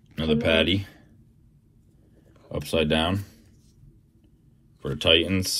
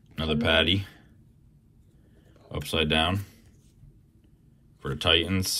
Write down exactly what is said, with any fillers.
Another patty. Upside down for the Titans.